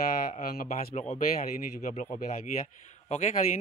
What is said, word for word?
Kita uh, ngebahas blok O B, hari ini juga blok O B lagi ya. Oke, kali ini